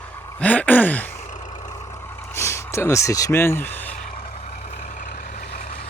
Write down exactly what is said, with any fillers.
Це у нас ячмень.